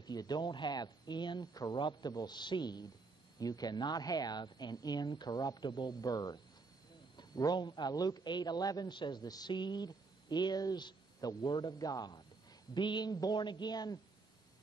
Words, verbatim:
If you don't have incorruptible seed, you cannot have an incorruptible birth. Rome, uh, Luke eight eleven says the seed is the Word of God. Being born again